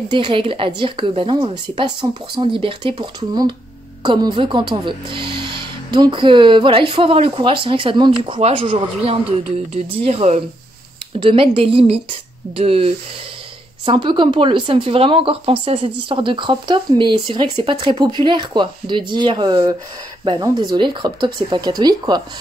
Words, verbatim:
des règles, à dire que bah non, c'est pas cent pour cent liberté pour tout le monde comme on veut quand on veut. Donc euh, voilà, il faut avoir le courage, c'est vrai que ça demande du courage aujourd'hui hein, de, de, de dire, euh, de mettre des limites, de... C'est un peu comme pour le... Ça me fait vraiment encore penser à cette histoire de crop top, mais c'est vrai que c'est pas très populaire, quoi, de dire... Euh... Bah non, désolé, le crop top, c'est pas catholique, quoi.